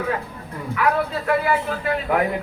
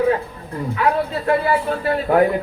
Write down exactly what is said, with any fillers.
ಆರೋಗ್ಯ ಸರಿಯಾಗಿ ಅಂತ ಹೇಳಿ